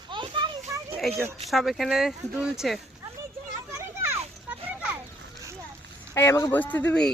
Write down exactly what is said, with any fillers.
এই যে সব এখানে দুলছে। এই আমাকে বসতে দিবি?